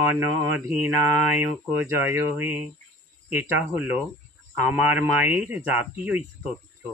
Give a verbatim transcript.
অনধিনায়ক জয় হে, এটা হলো আমার মায়ের জাতীয় স্তোত্র।